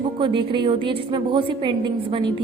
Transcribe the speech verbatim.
Book को देख रही होती है जिसमें बहुत सी पेंटिंग्स बनी थी।